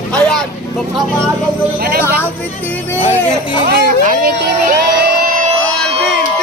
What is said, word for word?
Ayan, magpapagaw na yung Alvin T V! Alvin T V! Alvin T V!